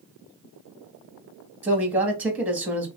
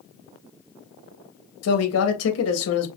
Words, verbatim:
So he got a ticket as soon as